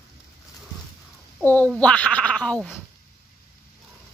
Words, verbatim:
Oh wow!